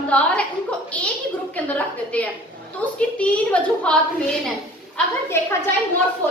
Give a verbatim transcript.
है उनको एक ही ग्रुप के अंदर रख देते हैं, तो उसकी तीन वजूहात मेन है। अगर देखा जाए मॉर्फोलॉजी